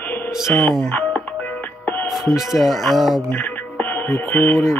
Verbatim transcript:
song, freestyle album, recorded